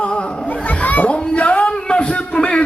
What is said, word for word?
রমজান মাসে তুমি